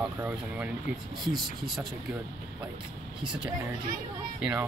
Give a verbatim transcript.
Crows, and when it's, he's he's such a good, like, he's such an energy, you know.